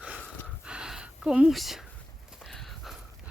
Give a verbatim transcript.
комусь.